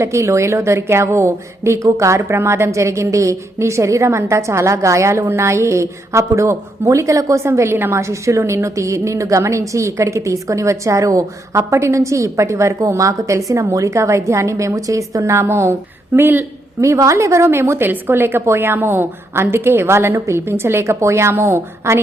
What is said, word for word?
లోయలో దొరికావు. నీకు కారు ప్రమాదం జరిగింది. నీ శరీరం అంతా చాలా గాయాలు ఉన్నాయి. అప్పుడు మూలికల కోసం వెళ్లిన మా శిష్యులు నిన్ను నిన్ను గమనించి ఇక్కడికి తీసుకుని వచ్చారు. అప్పటి నుంచి ఇప్పటి వరకు మాకు తెలిసిన మూలికా వైద్యాన్ని మేము చేస్తున్నాము. మీ మీ వాళ్ళెవరో మేము తెలుసుకోలేకపోయాము, అందుకే వాళ్ళను పిలిపించలేకపోయాము అని